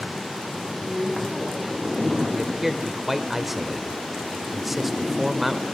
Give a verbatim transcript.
It appeared to be quite isolated. It consists of four mountains.